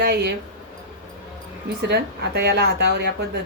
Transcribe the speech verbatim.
काय आहे मिश्रण. आता याला हातावर या पद्धतीने